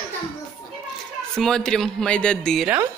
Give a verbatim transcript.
Смотрим Майдадыра.